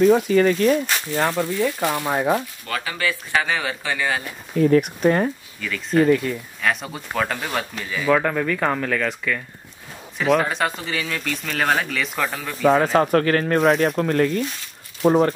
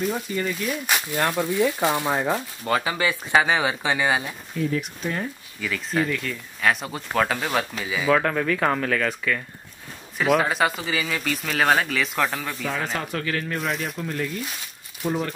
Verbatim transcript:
Viewers ये देखिए यहाँ पर भी ये काम आएगा। बॉटम पे इसके साथ में वर्क होने वाला है, ये देख सकते हैं। ये देखिए ये देखिए ऐसा कुछ बॉटम पे वर्क मिल जाएगा, बॉटम पे भी काम मिलेगा इसके। सिर्फ साढ़े सात सौ की रेंज में पीस मिलने वाला, ग्लेस कॉटन पे साढ़े सात सौ की रेंज में वैरायटी आपको मिलेगी। Full work